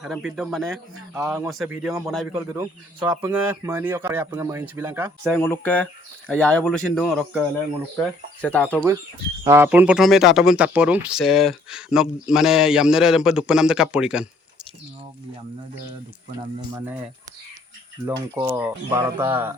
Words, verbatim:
Haram pidom mana ngose video ngam bonai bikol gedung. So apanga mani okar apanga main cibilang ka. Saya nguluk ke ya ya bulu sindung rok ke nguluk ke. Saya tato bu. Pun potome tato bun tat porung. Saya nok mana yamnere rempa dukpanam de kap porikan. Nok yamnere dukpanam de mana longko barata